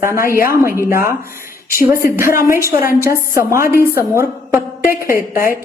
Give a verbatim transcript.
असताना या महिला शिवसिद्धरामेश्वरांच्या समाधी समोर पत्ते खेळतायत